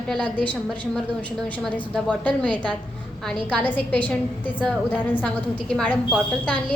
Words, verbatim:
आपल्याला अगदी शंभर शंभर दोनशे दोनशेमध्ये सुद्धा बॉटल मिळतात. आणि कालच एक पेशंट तिचं उदाहरण सांगत होती की मॅडम बॉटल तर आणली